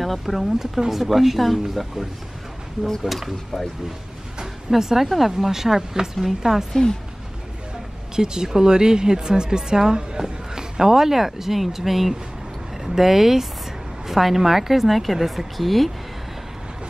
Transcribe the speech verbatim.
Ela pronta pra você pintar. Os guaxizinhos da cor, das cores principais dele. Mas será que eu levo uma Sharp pra experimentar assim? Kit de colorir, edição especial. Olha, gente, vem dez Fine Markers, né? Que é dessa aqui.